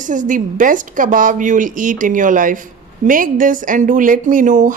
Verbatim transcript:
This is the best kebab you will eat in your life. Make this and do let me know